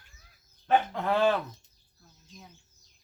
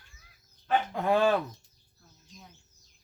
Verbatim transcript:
ห้อง